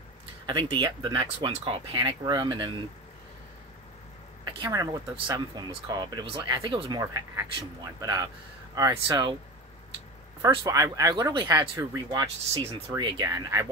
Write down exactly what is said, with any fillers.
I think the the next one's called Panic Room, and then I can't remember what the seventh one was called, but it was like, I think it was more of an action one. But uh, all right, so first of all, I I literally had to rewatch season three again. I